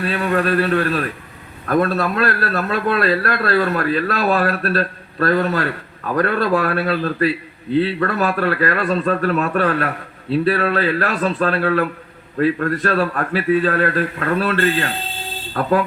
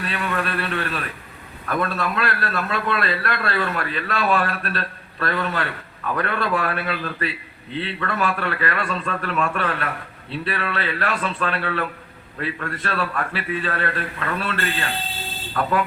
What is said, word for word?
നിയമ ഭേദഗതി കൊണ്ട് വരുന്നത്. അതുകൊണ്ട് നമ്മളെല്ലാം നമ്മളെപ്പോലുള്ള എല്ലാ ഡ്രൈവർമാരും എല്ലാ വാഹനത്തിൻ്റെ ഡ്രൈവർമാരും അവരവരുടെ വാഹനങ്ങൾ നിർത്തി ഈ ഇവിടെ മാത്രമല്ല കേരള സംസ്ഥാനത്തിൽ മാത്രമല്ല ഇന്ത്യയിലുള്ള എല്ലാ സംസ്ഥാനങ്ങളിലും ഈ പ്രതിഷേധം അഗ്നി തീജ്വാലയായിട്ട് പടർന്നുകൊണ്ടിരിക്കുകയാണ്. അപ്പം